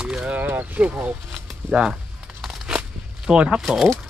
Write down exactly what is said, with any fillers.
thì uh, sư phụ. Dạ. Cô thấp cổ.